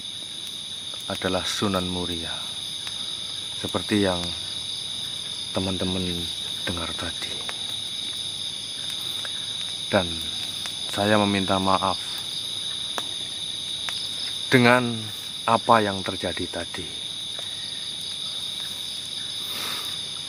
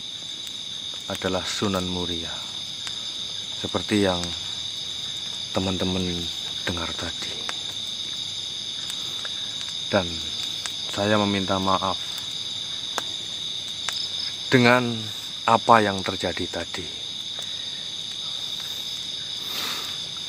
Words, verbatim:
adalah Sunan Muria, seperti yang teman-teman dengar tadi. Dan saya meminta maaf dengan apa yang terjadi tadi.